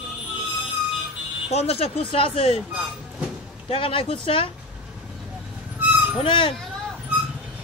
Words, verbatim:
পঞ্চাশটা খুচরা আছে টাকা নাই খুচরা শোনেন